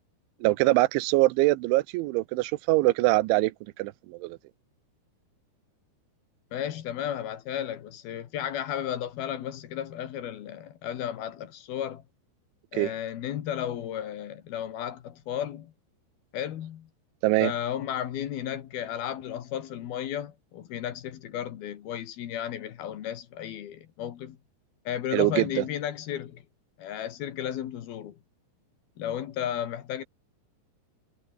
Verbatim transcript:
لو كده ابعت لي الصور ديت دلوقتي، ولو كده اشوفها، ولو كده هعدي عليك ونتكلم في الموضوع ده تاني. ماشي تمام، هبعتها لك. بس في حاجة حابب أضيفها لك بس كده في آخر ال- قبل ما أبعت لك الصور. اوكي. آه، إن أنت لو آه، لو معاك أطفال، حلو. تمام. فهم عاملين هناك ألعاب للأطفال في المية، وفي هناك سيفتي جارد كويسين يعني بيلحقوا الناس في أي موقف. آه، حلو بالإضافة إن جدا. في هناك سيرك. آه، سيرك لازم تزوره لو أنت محتاج.